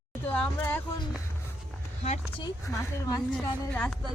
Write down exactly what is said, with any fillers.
তো আমরা এখন হাঁটছি মাঠের মাঝখানে রাস্তা